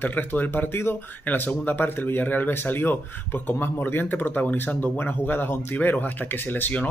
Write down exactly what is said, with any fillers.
el resto del partido. En la segunda parte el Villarreal B salió pues con más mordiente, protagonizando buenas jugadas a Ontiveros hasta que se lesionó